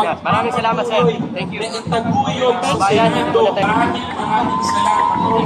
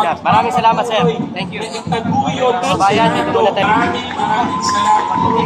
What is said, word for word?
Maraming salamat, sir. Thank you. Bayan, dito na tayo.